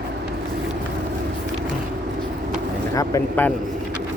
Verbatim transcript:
นี่นะครับเป็นแป้น